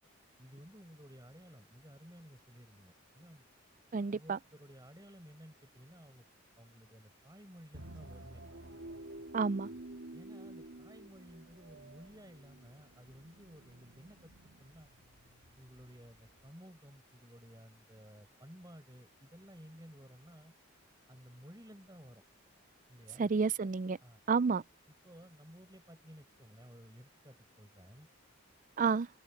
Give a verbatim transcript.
இது வந்து உங்களுடைய அடையாளம். மிக அருமையா நீங்க சொல்லியிருந்தீங்க. ஏன்னா, கண்டிப்பா. ஒவ்வொருத்தருடைய அடையாளம் என்னன்னு கேட்டீங்கன்னா, அவங்க அவங்களுடைய அந்த தாய்மொழியில இருந்து தான் வருமே. ஆமா. ஏன்னா, அந்த தாய்மொழின்றது ஒரு மொழியா இல்லாம, அது வந்து ஒரு உங்களுக்கு என்ன கத்துக் குடுக்கும்னா, உங்களுடைய அந்த சமூகம், உங்களுடைய அந்த பண்பாடு, இதெல்லாம் எங்கேருந்து வரும்னா, அந்த மொழியிலருந்து தான் வரும். இல்லையா? சரியா சொன்னீங்க. ஆ. ஆமா. இப்போ நம்ம ஊர்லயே பார்த்தீங்கன்னு வச்சுக்கோங்களேன், ஒரு எடுத்துக்காட்டுக்கு சொல்றேன். ஆ.